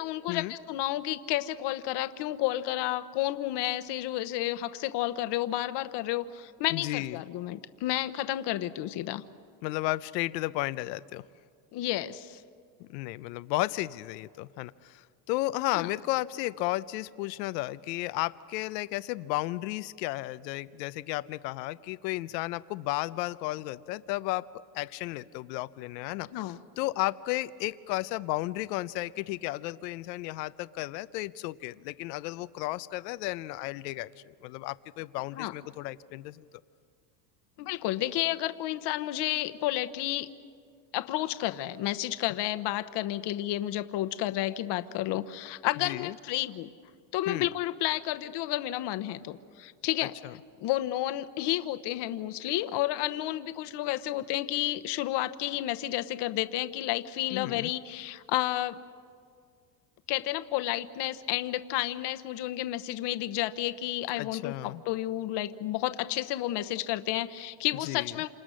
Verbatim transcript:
उनको हुँ, जाके सुनाऊँ कि कैसे कॉल करा, क्यों कॉल करा, कौन हूँ मैं ऐसे जो ऐसे हक से कॉल कर रहे हो, बार-बार कर रहे हो। मैं नहीं जी। करती आर्गुमेंट, मैं खत्म कर देती हूँ सीधा। मतलब आप स्ट्रेट टू द पॉइंट आ जाते हो। यस। नहीं मतलब बहुत सही चीज़ है ये तो, है ना? तो हाँ, हाँ। मेरे को आपसे एक और चीज़ पूछना था कि आपके लाइक ऐसे बाउंड्रीज़ क्या है? जै जैसे कि आपने कहा कि कोई इंसान आपको बार-बार कॉल करता है तब आप एक्शन लेते हो ब्लॉक लेने, है ना? हाँ। तो आपका एक ऐसा बाउंड्री कौन-सा है कि ठीक है, अगर कोई इंसान यहाँ तक कर रहा है तो इट्स ओके, लेकिन अगर वो क्रॉस कर रहा है then I will take action. मतलब आपकी कोई बाउंड्रीज़ मेरे हाँ। को थोड़ा एक्सप्लेन कर सकते हो? बिल्कुल, देखिए अगर कोई इंसान मुझे पोलाइटली अप्रोच कर रहा है, मैसेज कर रहा है, बात करने के लिए मुझे अप्रोच कर रहा है कि बात कर लो। अगर जी। मैं फ्री हूँ, तो मैं हुँ, बिल्कुल रिप्लाई कर देती हूँ अगर मेरा मन है तो, ठीक है? अच्छा। वो नोन ही होते हैं मोस्टली और अननोन भी कुछ लोग ऐसे होते हैं कि शुरुआत के ही मैसेज ऐसे कर देते हैं कि लाइक फील अ हुँ, वेरी अ कहते हैं ना पोलाइटनेस एंड काइंडनेस मुझे उनके मैसेज में ही दिख जाती है कि आई वांट टू अच्छा। टॉक टू यू लाइक बहुत अच्छे से वो मैसेज करते हैं कि वो सच जी। में